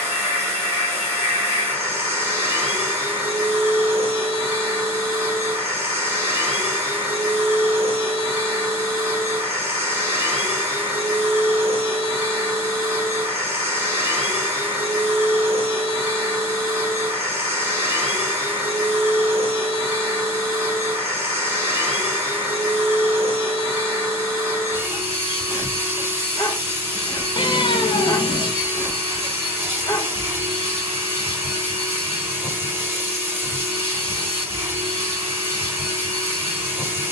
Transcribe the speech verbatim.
(no speech)